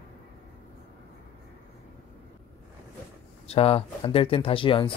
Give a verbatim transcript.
자, 안 될 땐 다시 연습.